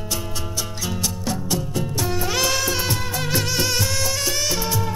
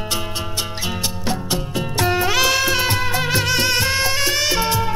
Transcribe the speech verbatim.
(no speech)